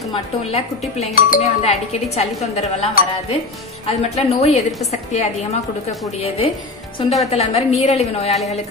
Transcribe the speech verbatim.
மட்டும் இல்ல குட்டி பிள்ளைங்களுக்குமே வந்து அடிக்கடி சளி தொந்தரவெல்லாம் வராது. அது மட்டும் நோய் எதிர்ப்பு சக்தியை அதிகமா கொடுக்கக்கூடியது. சுண்டவத்தல் அது மாதிரி நீரிழிவு நோயாளிகளுக்கு